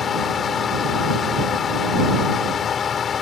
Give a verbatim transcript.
(no speech)